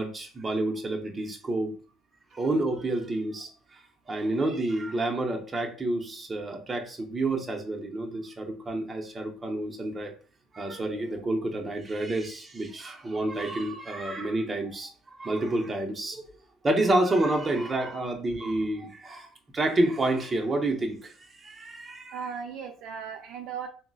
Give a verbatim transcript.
Bollywood celebrities go own O P L teams, and you know the glamour attractives uh, attracts viewers as well. You know the Shah Rukh Khan as Shah Rukh Khan owns and right, uh, sorry, the Kolkata Knight Riders, which won title uh, many times, multiple times. That is also one of the interact uh, the attracting point here. What do you think? Uh, yes, uh, and uh,